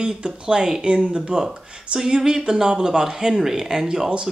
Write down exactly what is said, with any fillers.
read the play in the book. So you read the novel about Henry and you also